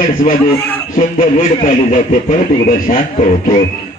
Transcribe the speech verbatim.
सुंदर रेड पाहिली जाते, परत एकदा शांत होतो.